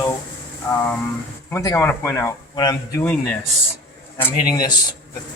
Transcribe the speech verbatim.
So um, one thing I want to point out, when I'm doing this, I'm hitting this with